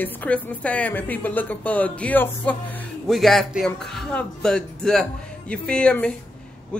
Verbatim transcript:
It's Christmas time and people looking for a gift. We got them covered. You feel me? We